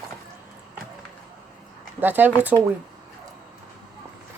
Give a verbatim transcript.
that everything will